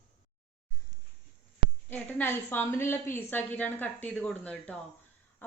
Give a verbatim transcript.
ഏട്ടൻ അൽഫാമിനുള്ള പീസാക്കിയിട്ടാണ് കട്ട് ചെയ്ത് കൊടുക്കുന്നത് കേട്ടോ.